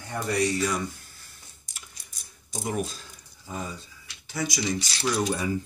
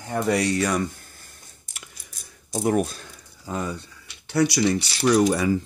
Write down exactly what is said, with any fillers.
have a um, a little uh, tensioning screw and